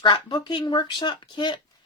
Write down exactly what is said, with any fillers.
scrapbooking workshop kit.